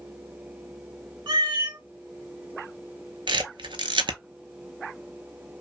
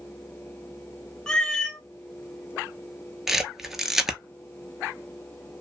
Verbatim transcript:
(no speech)